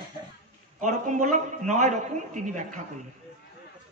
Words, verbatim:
করকম বললাম, নয় রকম তিনি ব্যাখ্যা করলেন।